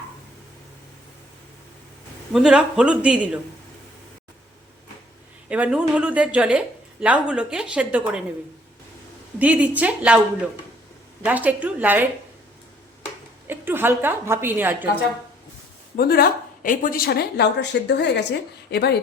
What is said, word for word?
বন্ধুরা হলুদ দিয়ে দিল। এবার নুন হলুদের জলে লাউগুলোকে সেদ্ধ করে নেবে। দিয়ে দিচ্ছে লাউগুলো, জাস্ট একটু লাউয়ের একটু হালকা ভাপিয়ে নেওয়ার জন্য। বন্ধুরা এই পজিশনে লাউটা সেদ্ধ হয়ে গেছে। এবার